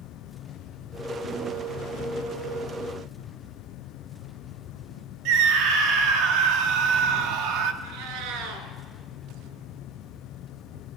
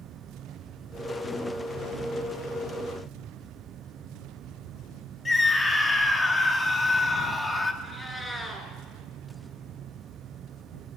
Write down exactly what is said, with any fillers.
(no speech)